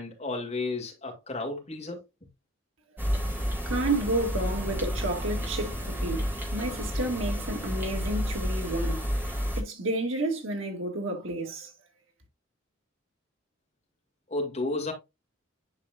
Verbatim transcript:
and always a crowd pleaser. Can't go wrong with a chocolate chip cookie. My sister makes an amazing chewy one. It's dangerous when I go to her place. Oh, those are